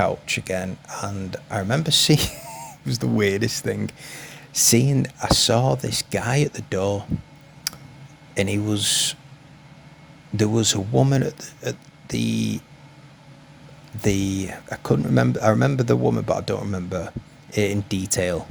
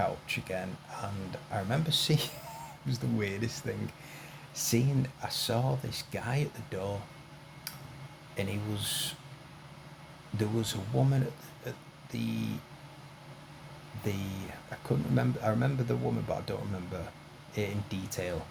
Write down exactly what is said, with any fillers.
couch again, and I remember seeing, it was the weirdest thing, seeing, I saw this guy at the door, and he was, there was a woman at the, at the, the, I couldn't remember, I remember the woman, but I don't remember it in detail.